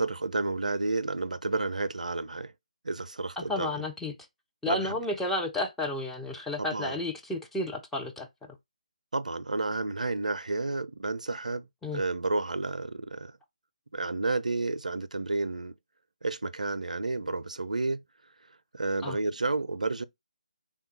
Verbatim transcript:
أصرّخ قدّام أولادي لإنه باعتبرها نهاية العالم هاي، إذا صرخت آه طبعًا قدّامهم، أكيد، ما لإنه باحب. هم كمان بيتأثّروا يعني بالخلافات طبعًا. العائلية كتير، كتير الأطفال بيتأثّروا. طبعًا أنا من هاي الناحية بانسحب، إمم، آآ باروح على ال على النادي، إذا عندي تمرين إيش ما كان يعني باروح باسويه، آآ آه، باغيّر جو وبارجع